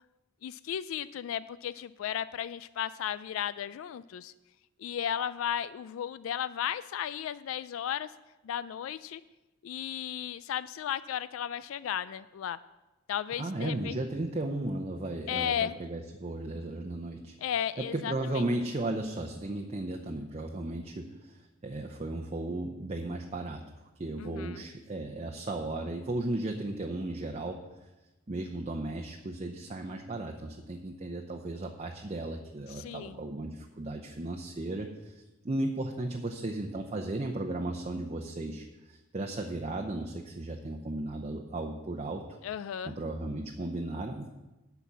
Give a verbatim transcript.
esquisito, né, porque, tipo, era pra gente passar a virada juntos, e ela vai o voo dela vai sair às dez horas da noite e sabe-se lá que hora que ela vai chegar, né, lá. Talvez, Ah, de é? No dia repente trinta e um ela vai ela vai pegar É. esse voo às dez horas da noite. É, É porque exatamente. provavelmente olha só, você tem que entender também, provavelmente, eh, foi um voo bem mais barato, porque Uhum. voos, eh, essa hora e voos no dia trinta e um em geral, mesmo domésticos, eles saem mais barato, então você tem que entender talvez a parte dela, que ela estava com Sim. alguma dificuldade financeira. O importante é vocês então fazerem a programação de vocês para essa virada, a não ser que vocês já tenham combinado al algo por alto, então Aham. provavelmente combinaram.